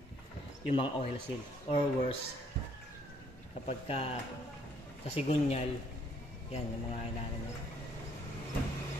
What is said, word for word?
yung mga oil seal, or worse kapag ka sa sigunyal, yan yung mga inaano na